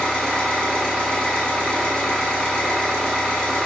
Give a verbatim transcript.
(no speech)